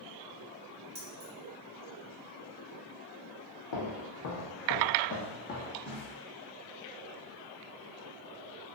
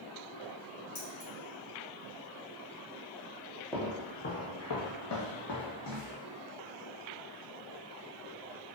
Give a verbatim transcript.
(no speech)